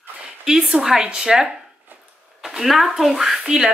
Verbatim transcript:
I słuchajcie, na tą chwilę